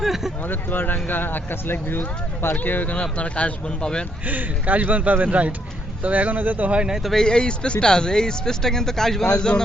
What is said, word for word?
আমাদের চুয়াডাঙ্গা আকাশ lake view পার্কে ওখানে আপনারা কাশবন পাবেন, কাশবন পাবেন রাইট। তবে এখনো যেতে হয় নাই, তবে এই স্পেসটা আছে, এই স্পেসটা কিন্তু কাশবনের জন্য